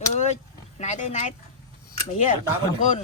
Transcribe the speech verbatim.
ơi này đây này mấy hiệp con